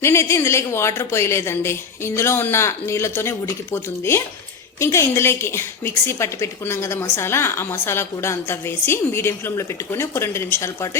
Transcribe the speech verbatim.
నేనైతే ఇందులోకి వాటర్ పోయలేదండి, ఇందులో ఉన్న నీళ్ళతోనే ఉడికిపోతుంది. ఇంకా ఇందులోకి మిక్సీ పట్టి పెట్టుకున్నాం కదా మసాలా, ఆ మసాలా కూడా అంతా వేసి మీడియం ఫ్లేమ్లో పెట్టుకొని ఒక రెండు నిమిషాల పాటు